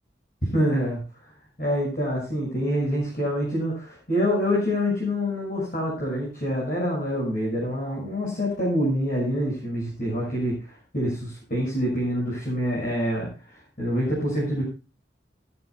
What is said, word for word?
É, então, assim, tem gente que realmente não. Eu, eu antigamente não, não gostava também, tinha, não era, não era o medo, era uma, uma certa agonia ali, né, de filmes de terror, aquele, aquele suspense, dependendo do filme, é, é noventa por cento